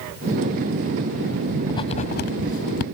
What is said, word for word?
(no speech)